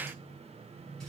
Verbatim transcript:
(no speech)